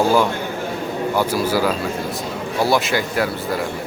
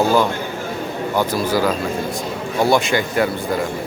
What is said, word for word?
Allah acımıza rəhmət eləsin. Allah şəhidlərimizə rəhmət.